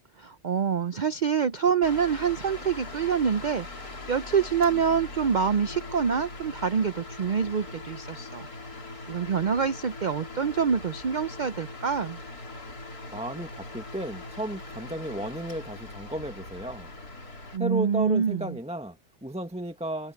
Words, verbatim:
어, 사실 처음에는 한 선택에 끌렸는데 며칠 지나면 좀 마음이 식거나 좀 다른 게 더 중요해 보일 때도 있었어. 이런 변화가 있을 때 어떤 점을 더 신경 써야 될까? 마음이 바뀔 땐 처음 감정의 원인을 다시 점검해 보세요. 새로 떠오른 음, 생각이나 우선순위가